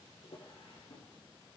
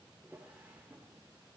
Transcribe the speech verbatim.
(no speech)